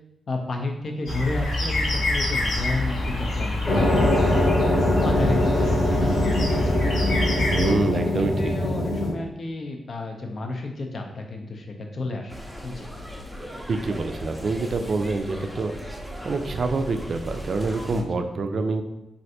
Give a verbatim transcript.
আ বাহির থেকে ঘুরে আসলে কিন্তু আসলে এই যে মন কিন্তু আসলে অনেকটা বাজারে কিন্তু আসলে শান্তি পায়। তো হুম, একদমই সেক্ষেত্রে ঠিক। অনেক সময় আরকি আ যে মানসিক যে চাপটা কিন্তু সেটা চলে আসে। জি। ঠিকই বলেছেন। আপনি যেটা বললেন যে এটা তো অনেক স্বাভাবিক ব্যাপার। কারণ এরকম জি। বট প্রোগ্রামিং